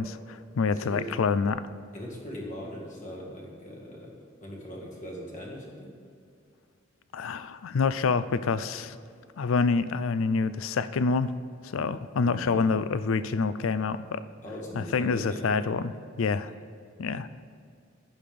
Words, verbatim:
We had to like clone that. I'm not sure because I've only I only knew the second one, so I'm not sure when the original came out, but I think there's a third one. Yeah, yeah.